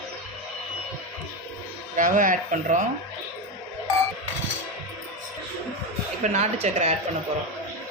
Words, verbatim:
ரவை ஆட் பண்ணுறோம். இப்போ நாட்டு சக்கரை ஆட் பண்ண போகிறோம்.